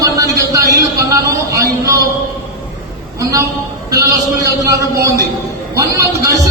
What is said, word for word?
కొనడానికి వెళ్తా ఇల్లు కొన్నాను, ఆ ఇంట్లో ఉన్నాం, పిల్లల స్కూల్కి వెళ్తున్నాను, బాగుంది. వన్ మంత్ గడిచి